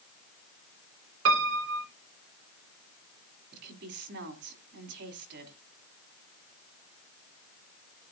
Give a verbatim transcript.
It could be smelt and tasted.